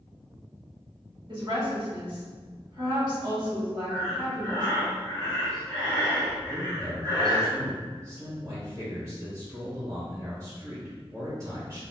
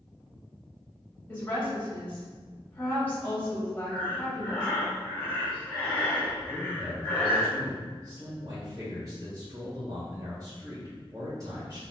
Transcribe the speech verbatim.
His restlessness, perhaps also a lack of happiness. There are two slim white figures that strolled along the narrow street. Or at times,